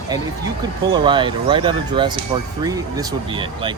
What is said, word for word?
And if you could pull a ride right out of Jurassic Park three, this would be it. Like,